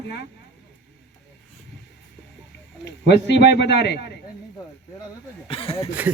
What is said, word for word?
વસ્તીભાઈ પધારે